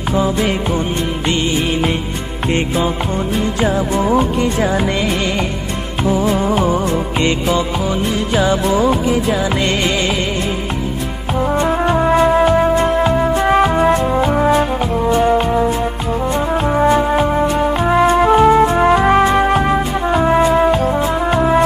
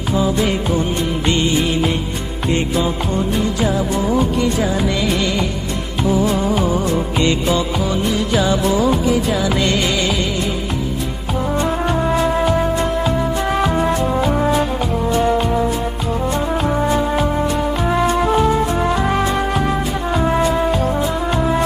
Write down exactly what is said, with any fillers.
কবে কোন দিনে কে কখন যাব কে জানে, ও কে কখন যাব কে জানে।